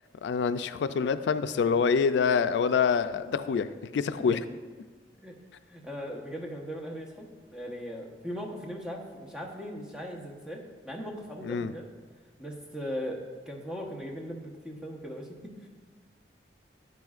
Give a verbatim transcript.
انا ما عنديش اخوات ولاد فاهم، بس اللي هو ايه ده، هو ده ده اخويا، الكيس اخويا. انا بجد كان دايما اهلي يصحوا، يعني في موقف ليه مش عارف مش عارف ليه مش عايز انساه، مع انه موقف عبيط قوي امم. بجد. بس آه، كان في مره كنا جايبين لب كتير فاهم كده ماشي